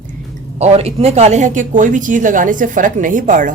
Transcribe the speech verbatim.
और इतने काले हैं कि कोई भी चीज़ लगाने से फ़र्क नहीं पड़ रहा।